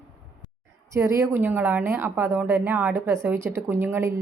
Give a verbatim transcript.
ചെറിയ കുഞ്ഞുങ്ങളാണ്. അപ്പോൾ അതുകൊണ്ട് തന്നെ ആട് പ്രസവിച്ചിട്ട് കുഞ്ഞുങ്ങളില്ല